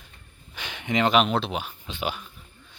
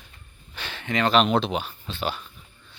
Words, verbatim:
ഇനി നമുക്ക് അങ്ങോട്ട് പോവാം. മുസ്തഫ